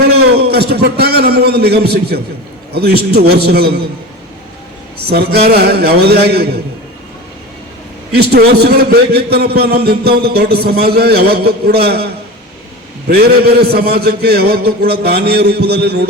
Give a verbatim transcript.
ಕಷ್ಟಪಟ್ಟಾಗ ನಮಗೊಂದು ನಿಗಮ ಸಿಗ್ತದೆ. ಅದು ಇಷ್ಟು ವರ್ಷಗಳಲ್ಲಿ ಸರ್ಕಾರ ಯಾವುದೇ ಆಗಿರ್ಬೋದು, ಇಷ್ಟು ವರ್ಷಗಳು ಬೇಕಿತ್ತನಪ್ಪ. ನಮ್ದು ಇಂಥ ಒಂದು ದೊಡ್ಡ ಸಮಾಜ ಯಾವತ್ತೂ ಕೂಡ ಬೇರೆ ಬೇರೆ ಸಮಾಜಕ್ಕೆ ಯಾವತ್ತೂ ಕೂಡ ದಾನಿಯ ರೂಪದಲ್ಲಿ ನೋಡಿ